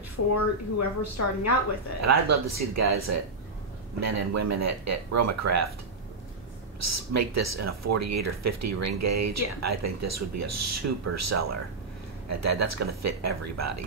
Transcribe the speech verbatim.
for whoever's starting out with it. And I'd love to see the guys at men and women at, at Romacraft make this in a forty-eight or fifty ring gauge. Yeah. I think this would be a super seller at that. That's going to fit everybody.